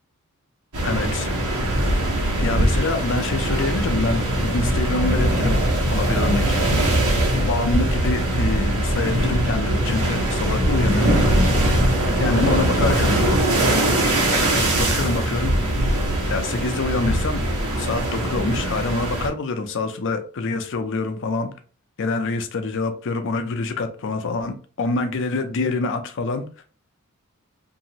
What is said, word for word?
Evet. Ya mesela ben şey söyleyebilirim. Ben Instagram'da verirken ona bir örnek. Bağımlı gibi e, sayabilirim kendimi. Çünkü sabah uyanıyorum. Yani ona bakarken bakıyorum bakıyorum. Ya sekizde uyanmışsam saat dokuz olmuş. Hala ona bakar buluyorum. Sağa sola Reels yolluyorum falan. Gelen Reels'leri cevaplıyorum. Ona gülücük at bana falan. Ondan geleni diğerine at falan.